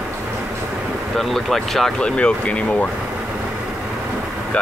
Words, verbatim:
Doesn't look like chocolate milk anymore.